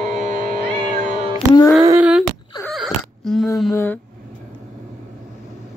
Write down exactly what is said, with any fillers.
Mama.